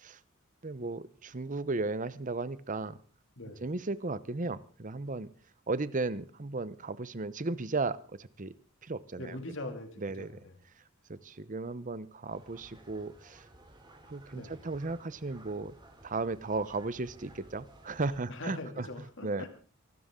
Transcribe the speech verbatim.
근데 뭐 중국을 여행하신다고 하니까 네. 재밌을 것 같긴 해요. 그래서 한번 어디든 한번 가보시면 지금 비자 어차피 필요 네, 없잖아요. 무비자네 지금 네네네. 괜찮은데. 그래서 지금 한번 가보시고 그 네. 괜찮다고 생각하시면 뭐 다음에 더 가보실 수도 있겠죠. 그쵸. 네.